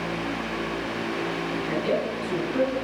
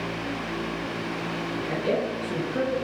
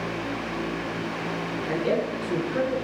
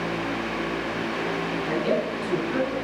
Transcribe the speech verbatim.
And yet, to put